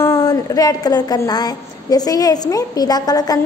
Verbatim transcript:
Red colour करना है। जैसे ही है इसमें पीला कलर करना